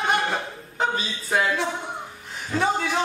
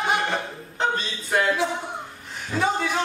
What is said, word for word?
Vincent. Non, non, déjà